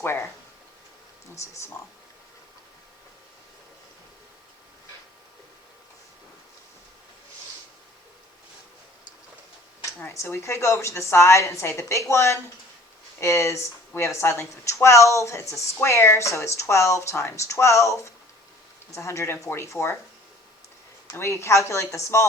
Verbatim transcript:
square. Let's say small. All right, so we could go over to the side and say the big one is, we have a side length of twelve. It's a square, so it's twelve times twelve. It's one hundred forty-four. And we can calculate the small